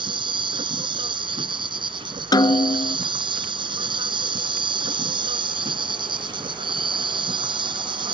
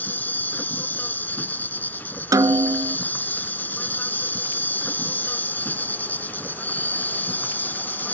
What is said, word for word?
(no speech)